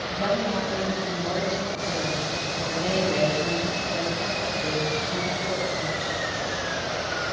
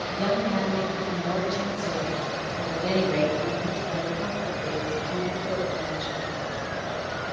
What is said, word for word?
Young man in marching band, but at any rate, we have to have a day to